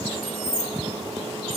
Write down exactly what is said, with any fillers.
(no speech)